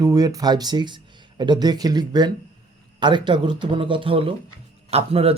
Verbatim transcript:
Two eight five six, এটা দেখে লিখবেন। আরেকটা গুরুত্বপূর্ণ কথা হলো, আপনারা